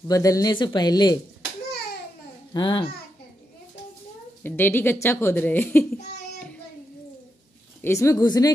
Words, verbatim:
बदलने से पहले। हाँ डैडी कच्चा खोद रहे इसमें घुसने